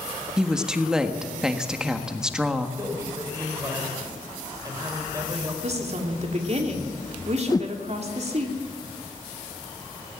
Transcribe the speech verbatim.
He was too late, thanks to Captain Strong. This is only the beginning. We should get across the sea.